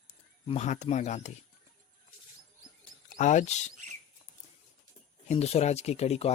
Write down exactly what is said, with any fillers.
महात्मा गांधी। आज हिंद स्वराज की कड़ी को